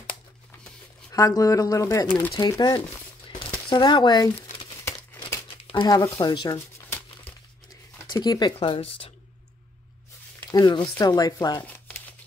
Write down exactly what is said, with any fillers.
hot glue it a little bit and then tape it. So that way I have a closure to keep it closed and it'll still lay flat.